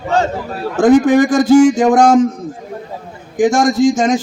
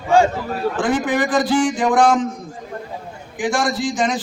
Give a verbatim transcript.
Ravi पेवेकरजी, Devram Kedarji, Dnyaneshwar